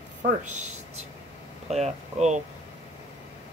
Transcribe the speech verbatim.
first playoff goal